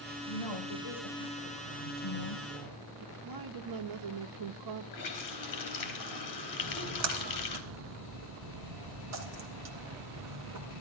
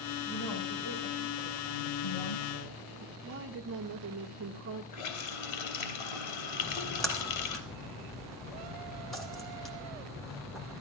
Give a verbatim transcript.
You know, it is a habit, you know. Why did my mother make him cry?